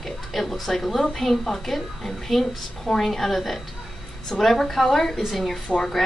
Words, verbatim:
It looks like a little paint bucket and paint's pouring out of it. So whatever color is in your foreground